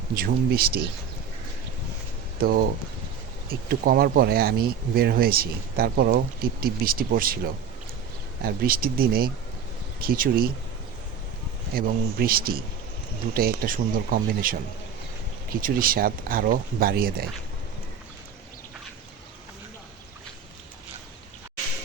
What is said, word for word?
ঝুম বৃষ্টি। তো একটু কমার পরে আমি বের হয়েছি, তারপরও টিপ টিপ বৃষ্টি পড়ছিল। আর বৃষ্টির দিনে খিচুড়ি এবং বৃষ্টি দুটোই একটা সুন্দর কম্বিনেশন, খিচুড়ির স্বাদ আরও বাড়িয়ে দেয়।